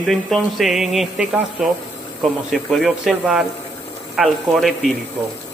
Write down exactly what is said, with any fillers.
Entonces, en este caso, como se puede observar, alcohol etílico.